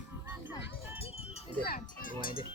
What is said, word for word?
Ide, bunga ide.